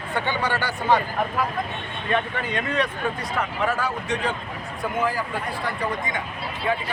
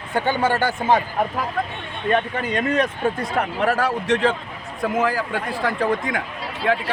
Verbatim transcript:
सकल मराठा समाज अर्थात या ठिकाणी एम यू एस प्रतिष्ठान मराठा उद्योजक समूह या प्रतिष्ठानच्या वतीनं या ठिकाणी